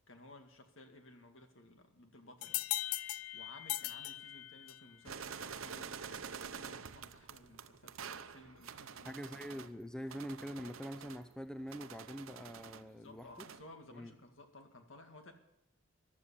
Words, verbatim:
كان هو الشخصيه الايفل الموجوده في ضد البطل يعني. وعامل كان عامل السيزون الثاني ده في المسلسل حاجه زي زي فينوم كده لما طلع مثلا مع سبايدر مان وبعدين بقى لوحده. بس هو ذا بانشر كان طالع كان طالع هو